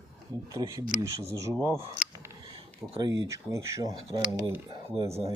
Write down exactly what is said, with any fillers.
Трохи більше зажував по краєчку, якщо краєм леза